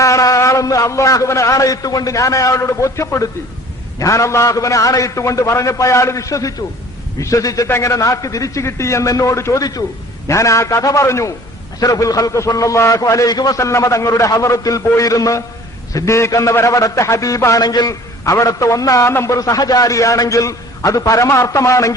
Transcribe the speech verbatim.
ആണെന്ന് അള്ളാഹുവിനെ ആണയിട്ടുകൊണ്ട് ഞാൻ അയാളോട് ബോധ്യപ്പെടുത്തി. ഞാൻ അള്ളാഹുവിനെ ആണയിട്ടുകൊണ്ട് പറഞ്ഞപ്പോ അയാൾ വിശ്വസിച്ചു. വിശ്വസിച്ചിട്ട് എങ്ങനെ നാക്ക് തിരിച്ചു കിട്ടി എന്ന് എന്നോട് ചോദിച്ചു. ഞാൻ ആ കഥ പറഞ്ഞു. അഷ്റഫുൽ ഖൽഖ് സ്വല്ലല്ലാഹു അലൈഹി വസല്ലമ തങ്ങളുടെ ഹളറത്തിൽ പോയിരുന്ന് സിദ്ദീഖ് എന്നവർ അവിടത്തെ ഹബീബാണെങ്കിൽ, അവിടത്തെ ഒന്നാം നമ്പർ സഹചാരിയാണെങ്കിൽ, അത് പരമാർത്ഥമാണെങ്കിൽ